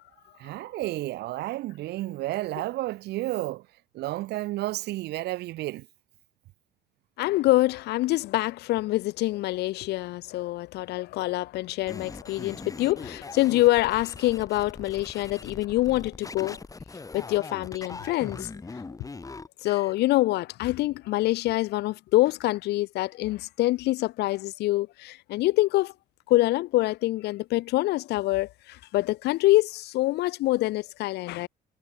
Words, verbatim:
Hi, oh, I'm doing well. How about you? Long time no see. Where have you been? I'm good. I'm just back from visiting Malaysia, so I thought I'll call up and share my experience with you since you were asking about Malaysia and that even you wanted to go with your family and friends. So, you know what? I think Malaysia is one of those countries that instantly surprises you. And you think of Kuala Lumpur, I think, and the Petronas Tower, but the country is so much more than its skyline, right?